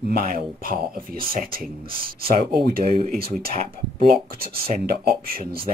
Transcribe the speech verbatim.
mail part of your settings. So all we do is we tap blocked sender options there.